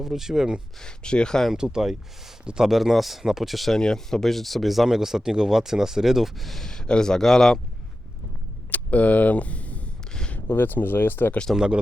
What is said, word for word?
Wróciłem, przyjechałem tutaj do Tabernas na pocieszenie, obejrzeć sobie zamek ostatniego władcy Nasyrydów, El Zagala. Eee, powiedzmy, że jest to jakaś tam nagroda